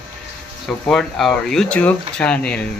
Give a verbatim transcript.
support our YouTube channel.